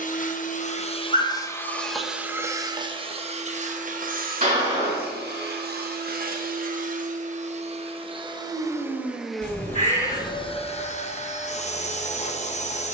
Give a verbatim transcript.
(no speech)